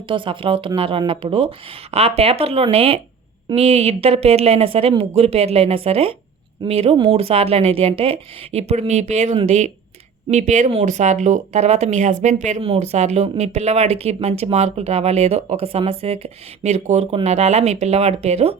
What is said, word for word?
తో సఫర్ అవుతున్నారు అన్నప్పుడు ఆ పేపర్లోనే మీ ఇద్దరు పేర్లైనా సరే ముగ్గురు పేర్లైనా సరే మీరు మూడు సార్లు అనేది, అంటే ఇప్పుడు మీ పేరు ఉంది, మీ పేరు మూడు సార్లు, తర్వాత మీ హస్బెండ్ పేరు మూడు సార్లు, మీ పిల్లవాడికి మంచి మార్కులు రావాలి, ఏదో ఒక సమస్య మీరు కోరుకున్నారు, అలా మీ పిల్లవాడి పేరు